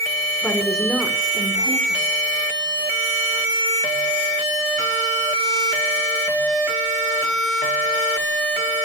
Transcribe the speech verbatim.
but it is not impenetrable.